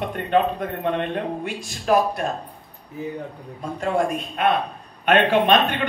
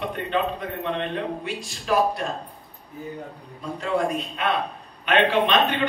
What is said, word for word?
Doctor దగ్గరికి మనం వెళ్ళాం. Which doctor? మంత్రవాది. ఆ యొక్క మాంత్రికుడు